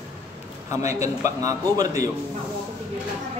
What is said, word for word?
Hamaikan Pak ngaku berarti yuk.